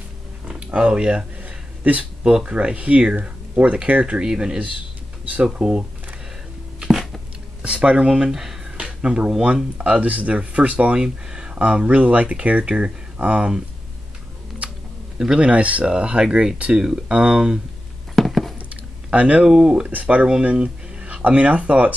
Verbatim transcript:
Oh yeah, this book right here, or the character even, is so cool. Spider-Woman number one. Uh, this is their first volume. Um, really like the character. Um, really nice, uh, high grade too. Um, I know Spider-Woman. I mean, I thought